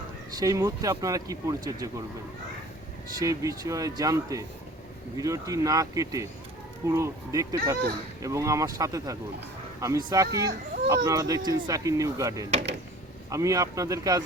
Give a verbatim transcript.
সেই মুহূর্তে আপনারা কি পরিচর্যা করবেন সেই বিষয়ে জানতে ভিডিওটি না কেটে পুরো দেখতে থাকুন এবং আমার সাথে থাকুন। আমি সাকির, আপনারা দেখছেন সাকির নিউ গার্ডেন। আমি আপনাদের কাজ